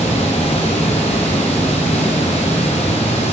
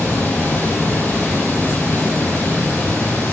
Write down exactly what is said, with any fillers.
(no speech)